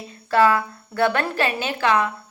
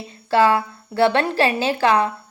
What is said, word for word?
का गबन करने का